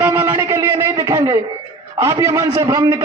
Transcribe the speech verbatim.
लाने के लिए नहीं दिखेंगे। आप ये मन से भ्रम